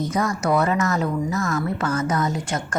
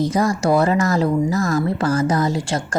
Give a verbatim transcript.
ఇక తోరణాలు ఉన్న ఆమె పాదాలు చక్క